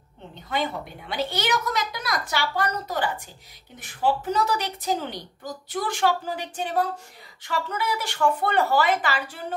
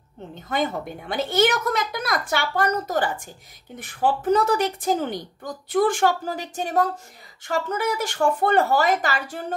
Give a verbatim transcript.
মনে হয় হবে না, মানে এইরকম একটা না চাপানো তোর আছে। কিন্তু স্বপ্ন তো দেখছেন উনি, প্রচুর স্বপ্ন দেখছেন এবং স্বপ্নটা যাতে সফল হয় তার জন্য